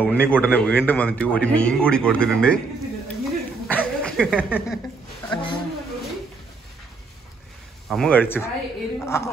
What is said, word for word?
ഉണ്ണിക്കൂട്ടനെ വീണ്ടും വന്നിട്ട് ഒരു മീൻ കൂടി കൊടുത്തിട്ടുണ്ട്. അമ്മ കഴിച്ചു.